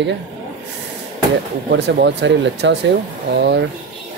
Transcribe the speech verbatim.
ठीक है। ये ऊपर से बहुत सारी लच्छा सेव और